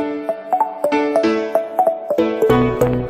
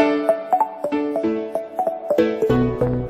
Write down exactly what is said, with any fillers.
(no speech)